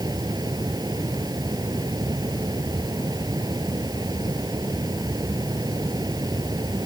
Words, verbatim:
(no speech)